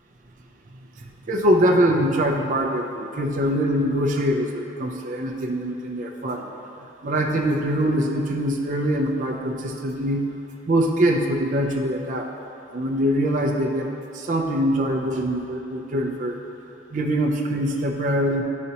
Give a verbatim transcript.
Kids will definitely try to bargain. Kids are really negotiators when it comes to anything within their fun. But I think if the rule is introduced early and applied consistently, most kids would eventually adapt. And when they realize they get something enjoyable in return for giving up screens temporarily,